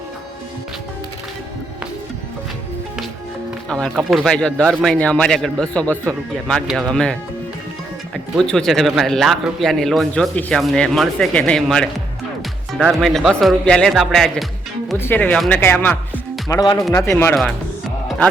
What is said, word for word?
અમારા કપૂરભાઈ જો દર મહિને અમારી આગળ બસો બસો રૂપિયા માગે. હવે અમે પૂછવું છે કે અમારે લાખ રૂપિયાની લોન જોતી છે, અમને મળશે કે નહીં મળે. દર મહિને બસો રૂપિયા લે તો આપણે આજે પૂછીએ ને અમને કંઈ આમાં મળવાનું નથી મળવાનું.